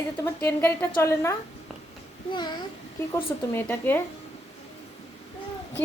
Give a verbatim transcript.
এই যে তোমার ট্রেন গাড়িটা চলে না, কি করছো তুমি এটাকে?